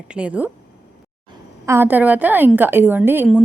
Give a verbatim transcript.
పెట్టలేదు. ఆ తర్వాత ఇంకా ఇదిగోండి